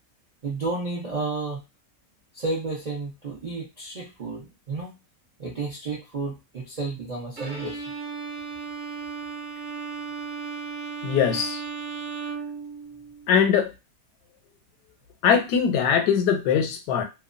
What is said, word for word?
You don't need a celebration to eat street food. You know, eating street food itself become a celebration. Yes, and I think that is the best part.